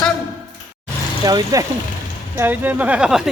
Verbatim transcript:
Tawid din. Tawid din mga kapatid.